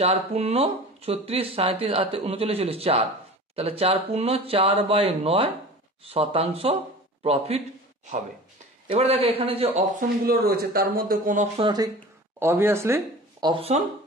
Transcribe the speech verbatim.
চার পূর্ণ ছত্রিশ, সাঁত্রিশ আর উনচল্লিশ চল্লিশ চার, তাহলে চার পূর্ণ চার বাই নয় শতাংশ প্রফিট হবে। এবার দেখো এখানে যে অপশন গুলো রয়েছে তার মধ্যে কোন অপশনটা ঠিক? Obviously option